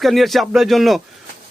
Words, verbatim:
নিয়ে এসেছি আপনার জন্য